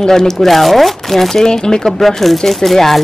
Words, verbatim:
गर्ने कुरा हो। यहाँ चाहिँ मेकअप ब्रसहरु चाहिँ यसरी हाल